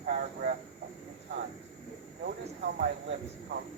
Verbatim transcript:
paragraph a few times. Notice how my lips come